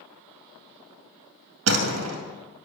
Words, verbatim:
(no speech)